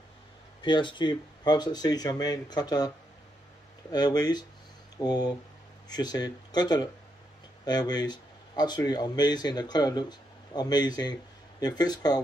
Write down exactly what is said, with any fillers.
P S G, perhaps at Saint-Germain, Qatar Airways, or should say Qatar Airways. Absolutely amazing. The colour looks amazing. It fits quite